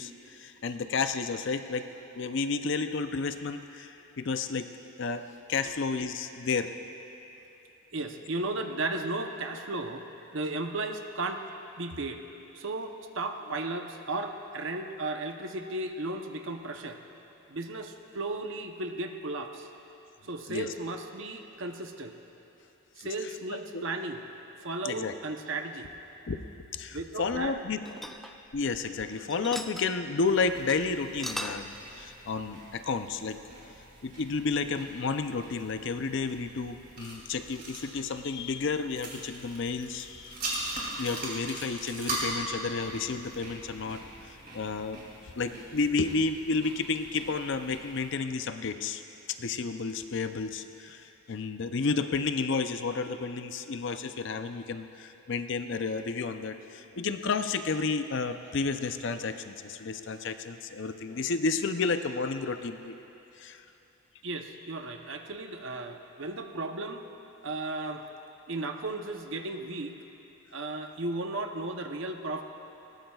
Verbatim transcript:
and the cash reserves, right? Like we, we clearly told previous month it was like uh, cash flow is there. Yes, you know that there is no cash flow, the employees can't be paid, so stock pileups or rent or electricity loans become pressure. Business slowly will get collapse. So sales yes. must be consistent. Sales needs planning, follow exactly. and strategy. Without follow up with yes exactly follow up we can do like daily routine uh, on accounts. Like it, it will be like a morning routine, like every day we need to um, check if, if it is something bigger, we have to check the mails, we have to verify each and every payment whether we have received the payments or not. Uh, like we, we, we will be keeping keep on uh, making maintaining these updates, receivables, payables, and uh, review the pending invoices. What are the pending invoices we are having, we can maintain a uh, review on that. We can cross check every uh, previous day's transactions, yesterday's transactions, everything. This is this will be like a morning routine. Yes, you are right. Actually uh, when the problem uh, in accounts is getting weak, uh, you will not know the real profit